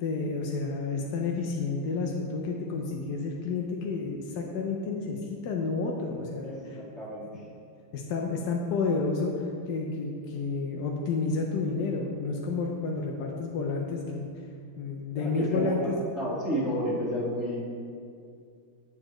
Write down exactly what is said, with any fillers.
Te o sea, es tan eficiente el asunto que te consigues el cliente que exactamente necesitas, no otro. O sea, es tan, es tan poderoso que, que, que optimiza tu dinero. No es como cuando repartes volantes que mm, de mil Anche se ne ha volantes. parlato sì, no, che per esempio i